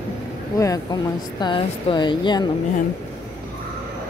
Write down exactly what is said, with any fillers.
Vea cómo está esto de lleno, mi gente.